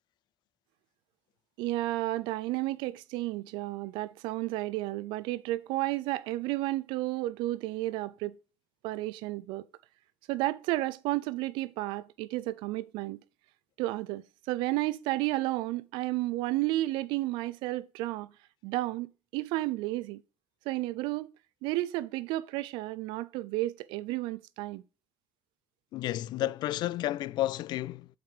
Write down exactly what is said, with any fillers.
Yeah, dynamic exchange. Uh, that sounds ideal, but it requires uh, everyone to do their uh, preparation work. So that's a responsibility part. It is a commitment to others. So when I study alone, I am only letting myself draw down if I am lazy. So in a group, there is a bigger pressure not to waste everyone's time. Yes, that pressure can be positive.